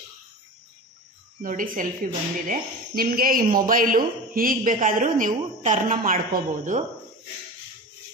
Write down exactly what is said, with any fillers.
ನೋಡಿ ಸೆಲ್ಫಿ ಬಂದಿದೆ. ನಿಮಗೆ ಈ ಮೊಬೈಲು ಹೀಗೆ ಬೇಕಾದರೂ ನೀವು ಟರ್ನ್ ಮಾಡ್ಕೋಬೋದು.